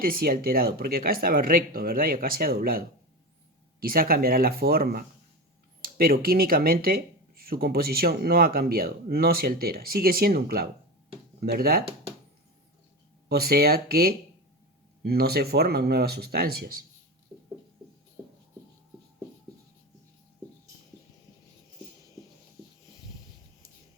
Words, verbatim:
sí alterado, porque acá estaba recto, ¿verdad? Y acá se ha doblado. Quizás cambiará la forma, pero químicamente su composición no ha cambiado, no se altera, sigue siendo un clavo, ¿verdad? O sea que no se forman nuevas sustancias.